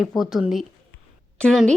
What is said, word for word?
అయిపోతుంది. చూడండి